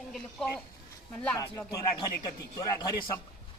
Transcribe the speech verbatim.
गेले को मन लाज लगे तोरा घरे कथी तोरा घरे सब